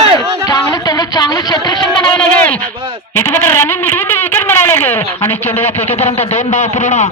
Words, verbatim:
चांगलं त्यांना चांगलं क्षेत्रक्षण बनावं लागेल. इथे मात्र रनिंग मिटवून विकेट मिळावं लागेल आणि चेंडूला फेकेपर्यंत दोन धावा पूर्ण.